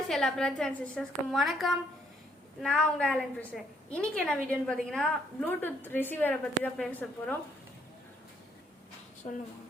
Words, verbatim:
எல்லா brothers and சிஸ்டர்ஸ்க்கும் வணக்கம். நான் உங்கள் ஆலன் பேசுகிறேன். இன்றைக்கி என்ன வீடியோன்னு பார்த்தீங்கன்னா ப்ளூடூத் ரிசீவரை பற்றி தான் பேச போகிறோம். சொல்லுமா